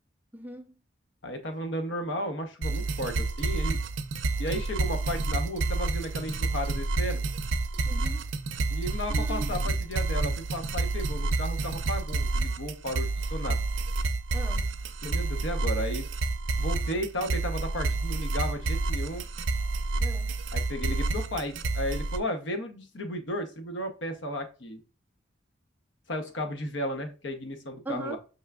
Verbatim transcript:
Uhum. Aí tava andando normal, uma chuva muito forte assim, e, e aí chegou uma parte na rua que tava vendo aquela enxurrada descendo, uhum. E não dava pra passar a partilha dela. Eu fui passar e pegou no carro, o carro apagou, ligou, parou de funcionar. Ah. Meu Deus, e agora? Aí voltei e tal, tentava dar partida, não ligava de jeito nenhum. Ah. Aí peguei, liguei pro meu pai. Aí ele falou, ó, vê no distribuidor, distribuidor é uma peça lá que sai os cabos de vela, né? Que é a ignição do carro uhum. lá.